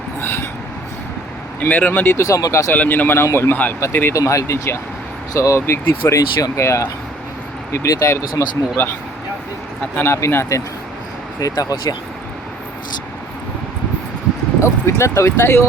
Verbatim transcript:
Eh, meron man dito sa mall, kaso alam niyo naman ang mall mahal, pati rito mahal din siya. So big difference yun, kaya bibili tayo rito sa mas mura at hanapin natin. Kita ko siya. Oh, wait lang, tawid tayo.